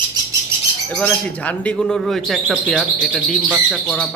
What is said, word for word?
এবার আসি ঝান্ডিগুলোর রয়েছে একটা পেয়ার, এটা ডিম বাচ্চা করা